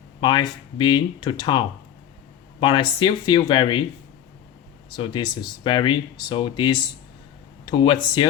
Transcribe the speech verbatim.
I've been to town, but I still feel very. So this is very. So this two words here